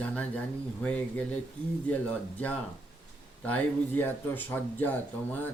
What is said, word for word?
জানাজানি হয়ে গেলে কি যে লজ্জা, তাই বুঝি এত সজ্জা তোমার।